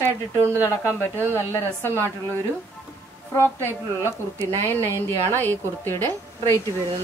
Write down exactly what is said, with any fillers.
ആയിട്ട് ഇട്ടുകൊണ്ട് നടക്കാൻ പറ്റുന്ന നല്ല രസമായിട്ടുള്ള ഒരു ഫ്രോക്ക് ടൈപ്പിലുള്ള കുർത്തി. നയൻ നയൻറ്റി ആണ് ഈ കുർത്തിയുടെ റേറ്റ് വരുന്നത്.